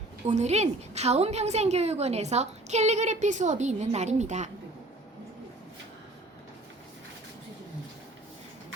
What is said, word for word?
오늘은 다운평생교육원에서 캘리그래피 수업이 있는 날입니다.